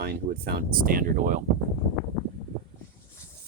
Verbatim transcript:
who had found Standard Oil.